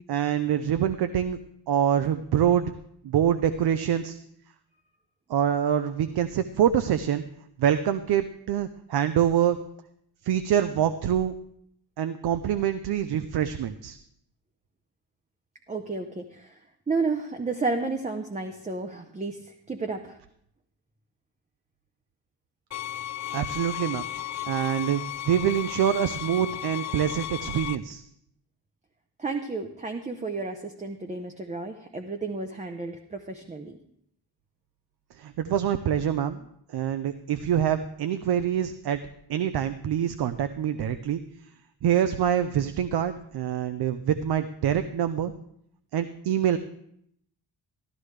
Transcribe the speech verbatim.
and ribbon cutting or broad board decorations, or we can say photo session, welcome kit handover, feature walkthrough, and complimentary refreshments. Okay, okay. No, no, the ceremony sounds nice, so please keep it up. Absolutely, ma'am. And we will ensure a smooth and pleasant experience. Thank you. Thank you for your assistance today, mister Roy. Everything was handled professionally. It was my pleasure, ma'am. And if you have any queries at any time, please contact me directly. Here's my visiting card and uh, with my direct number and email